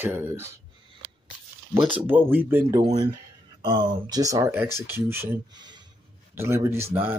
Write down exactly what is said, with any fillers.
because what's what we've been doing, um, just our execution, the Liberty's not